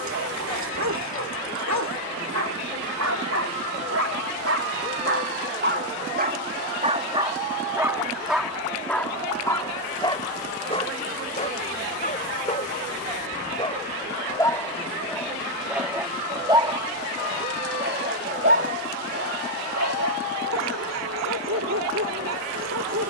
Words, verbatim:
(no speech)